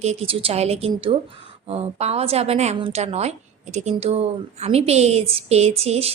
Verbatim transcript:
কিছু চাইলে কিন্তু পাওয়া যাবে না এমনটা নয়, এটা কিন্তু আমি পেয়ে পেয়েছি